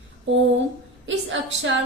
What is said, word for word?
ओम इस अक्षर